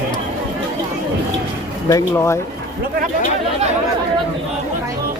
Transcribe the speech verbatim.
แบงค์ร้อย